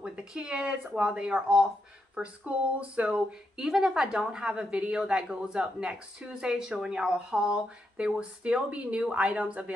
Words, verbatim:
with the kids while they are off for school. So even if I don't have a video that goes up next Tuesday showing y'all a haul, there will still be new items available